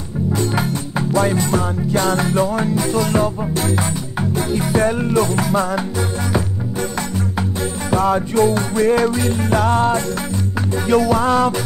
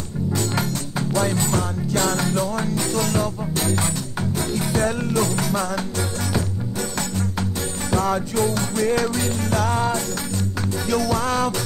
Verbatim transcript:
Why man can learn to love his fellow man? God, you're weary, Lord, you want